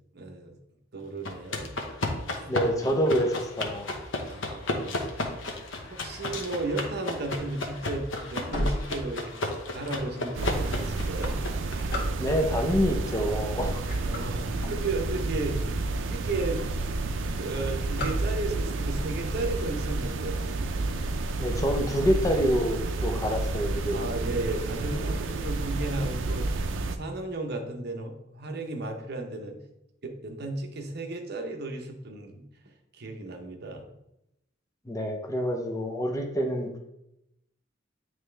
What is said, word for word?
네, 떠오르네요. 네, 저도 그랬었어요. 혹시 뭐 이렇다는 작품을 직접 따라오신 적 있으세요? 네, 당연히 있죠. 그게 어떻게 이게 두 개짜리 있었는데 세 개짜리도 있었는데. 네, 저는 두 개짜리로 또 갈았어요. 아, 예, 다른 두 개나 산업용 같은 데는 화력이 많이 필요한 데는 연단치기 세 개짜리도 있었던 기억이 납니다. 네, 그래가지고 어릴 때는